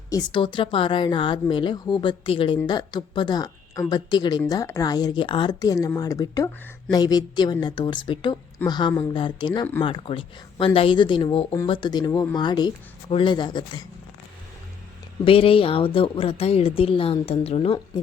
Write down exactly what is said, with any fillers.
ಈ ಸ್ತೋತ್ರ ಪಾರಾಯಣ ಆದಮೇಲೆ ಹೂಬತ್ತಿಗಳಿಂದ ತುಪ್ಪದ ಬತ್ತಿಗಳಿಂದ ರಾಯರಿಗೆ ಆರತಿಯನ್ನು ಮಾಡಿಬಿಟ್ಟು ನೈವೇದ್ಯವನ್ನು ತೋರಿಸ್ಬಿಟ್ಟು ಮಹಾಮಂಗಳಾರತಿಯನ್ನು ಮಾಡ್ಕೊಳ್ಳಿ. ಒಂದು ಐದು ದಿನವೋ ಒಂಬತ್ತು ದಿನವೋ ಮಾಡಿ ಒಳ್ಳೆಯದಾಗತ್ತೆ. ಬೇರೆ ಯಾವುದೋ ವ್ರತ ಹಿಡ್ದಿಲ್ಲ ಅಂತಂದ್ರೂ